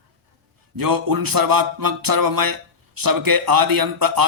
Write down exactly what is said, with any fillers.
जो उन सर्वात्मक सर्वमय सबके आदि अंत